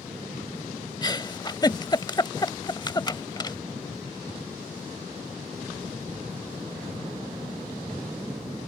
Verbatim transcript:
(no speech)